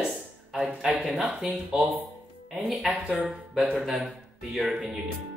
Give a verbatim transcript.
I, I cannot think of any actor better than the European Union.